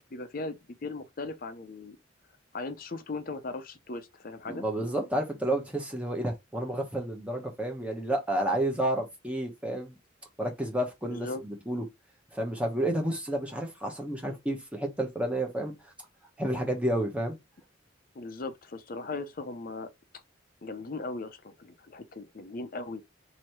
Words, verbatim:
بيبقى فيها ديتيل مختلف عن ال... عن انت شفته وانت ما تعرفش التويست، فاهم حاجه؟ ما بالظبط، عارف انت لو بتحس اللي هو ايه ده وانا مغفل للدرجه، فاهم يعني؟ لا انا عايز اعرف ايه، فاهم؟ واركز بقى في كل الناس بالظبط. اللي بتقوله، فاهم؟ مش عارف بيقول ايه ده، بص ده مش عارف حصل مش عارف ايه في الحته الفلانيه، فاهم؟ بحب الحاجات دي قوي، فاهم؟ بالظبط، فالصراحه يا اسطى هم جامدين قوي اصلا في ال- في الحته دي، جامدين قوي.